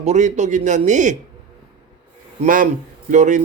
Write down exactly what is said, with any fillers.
Burrito ginani. Ma'am Florin